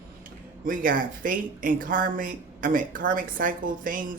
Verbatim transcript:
We got fate and karmic, I mean, karmic cycle things